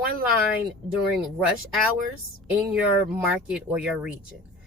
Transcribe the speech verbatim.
online during rush hours in your market or your region.